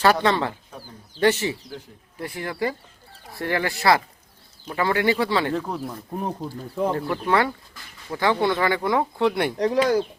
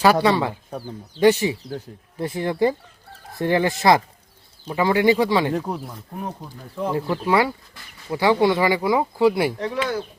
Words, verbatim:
সাত নাম্বার সাত নাম্বার দেশি দেশি দেশি জাতের সিরিয়ালের সাত মোটামুটি নিখুঁত মানে নিখুঁত মান কোনো খুঁত নাই নিখুঁত মান কোথাও কোনো ধরনের কোনো খুঁত নেই এগুলো